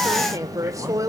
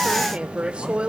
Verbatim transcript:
campers, soil